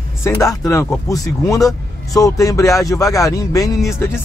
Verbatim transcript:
sem dar tranco, ó. Por segunda, soltei a embreagem devagarinho, bem no início da distância.